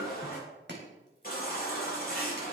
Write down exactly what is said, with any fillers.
(no speech)